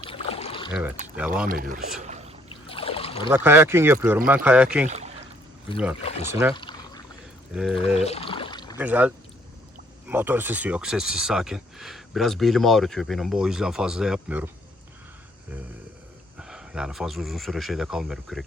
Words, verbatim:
Evet, devam ediyoruz. Burada kayaking yapıyorum. Ben kayaking bilmiyorum Türkçesine. Ee, güzel. Motor sesi yok. Sessiz, sakin. Biraz belimi ağrıtıyor benim bu. O yüzden fazla yapmıyorum. Ee, yani fazla uzun süre şeyde kalmıyorum. Kürek